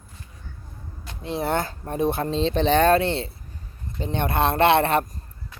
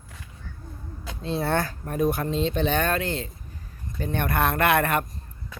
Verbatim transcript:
นี่นะมาดูคันนี้ไปแล้วนี่เป็นแนวทางได้นะครับ